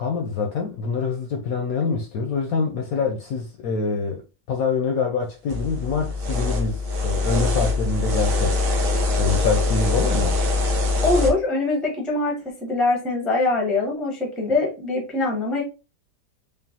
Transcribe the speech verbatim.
kalmadı zaten. Bunları hızlıca planlayalım istiyoruz. O yüzden mesela siz e, pazar günleri galiba açık değildiniz. Cumartesi günü biz e, öğle saatlerinde gelsek e, müsaitliğiniz olur mu? Olur. Önümüzdeki cumartesi dilerseniz ayarlayalım. O şekilde bir planlama